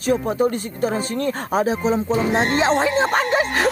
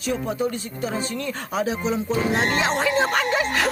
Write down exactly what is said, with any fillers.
Siapa tahu di sekitaran sini ada kolam-kolam lagi ya. Wah, ini apaan guys?